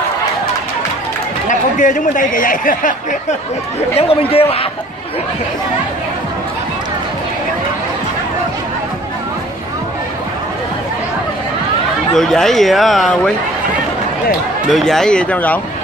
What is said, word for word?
Nhập con kia chúng bên đây kìa vậy. Giống con bên kia mà. Đưa giấy gì á Quy? Đưa giấy gì trong rậu?